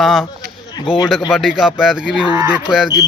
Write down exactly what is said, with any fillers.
Gold kabaddi cup ਐਤਕੀ ਵੀ ਹੋਊ। ਦੇਖੋ ਐਤਕੀ